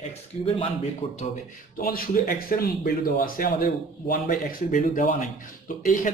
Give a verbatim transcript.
X কিউবের মান বের করতে হবে। তো আমাদের শুধু এক্স এর ভ্যালু দেওয়া আছে, আমাদের ওয়ান বাই এক্স এর ভ্যালু দেওয়া নাই। তো এই